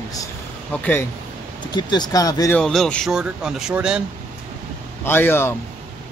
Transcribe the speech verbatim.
Okay, to keep this kind of video a little shorter on the short end, I um